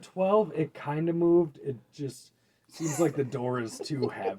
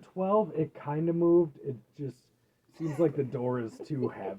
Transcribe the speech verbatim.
twelve, it kind of moved. It just seems like the door is too heavy.